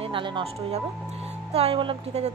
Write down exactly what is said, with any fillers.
নাহলে নষ্ট হয়ে যাবে। তো আমি বললাম ঠিক আছে